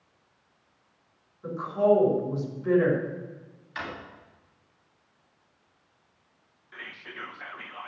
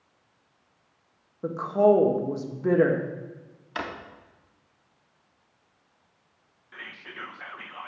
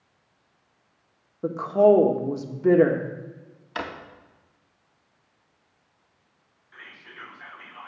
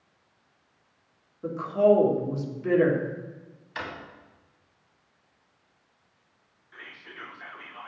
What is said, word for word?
The cold was bitter.